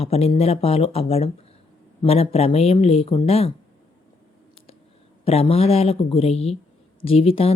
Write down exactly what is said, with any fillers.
అపనిందల పాలు అవ్వడం, మన ప్రమేయం లేకుండా ప్రమాదాలకు గురయ్యి జీవితాంతం